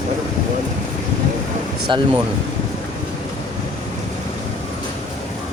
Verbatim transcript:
Salmon.